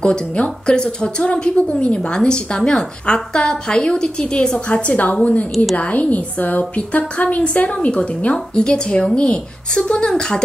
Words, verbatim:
거든요. 그래서 저처럼 피부 고민이 많으시다면 아까 바이오디티디에서 같이 나오는 이 라인이 있어요. 비타카밍 세럼이거든요. 이게 제형이 수분은 가득